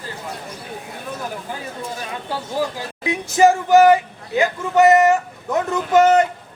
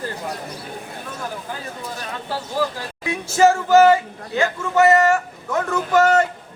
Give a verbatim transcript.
तीनशे रुपये, एक रुपया, दोन रुपये,